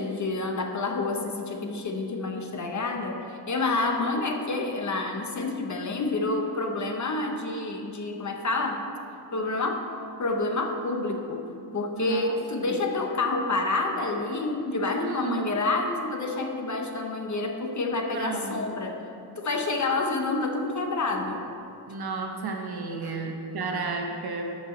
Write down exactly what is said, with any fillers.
de andar pela rua, você sentir aquele cheiro de manga estragada. Eu, a manga aqui lá no centro de Belém virou problema de, de como é que fala? Problema, problema público, porque tu deixa teu carro parado ali, debaixo de uma mangueira, você pode deixar aqui debaixo da mangueira porque vai pegar sombra. Tu vai chegar lá, os vidros tá tudo quebrado. Nossa, amiga, caraca.